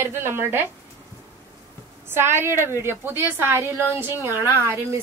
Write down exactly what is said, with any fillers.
നമ്മളുടെ സാരിയുടെ വീഡിയോ പുതിയ സാരി ലോഞ്ചിങ് ആണ്. ആരും